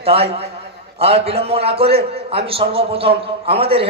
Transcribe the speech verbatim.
তাই আর বিলম্ব না করে আমি সর্বপ্রথম আমাদের